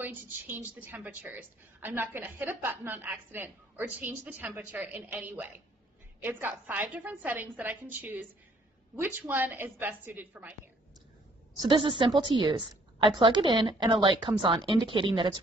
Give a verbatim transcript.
going to change the temperatures. I'm not going to hit a button on accident or change the temperature in any way. It's got five different settings that I can choose which one is best suited for my hair. So this is simple to use. I plug it in and a light comes on indicating that it's